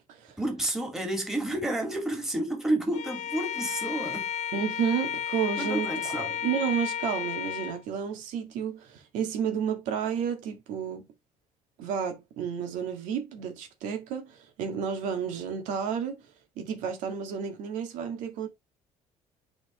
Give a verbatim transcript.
Por pessoa, era isso que eu ia pegar a minha próxima pergunta, por pessoa? Uhum, com Quantas é que jantar. são? Não, mas calma, imagina, aquilo é um sítio em cima de uma praia, tipo, vá uma zona V I P da discoteca, em que nós vamos jantar e tipo, vai estar numa zona em que ninguém se vai meter com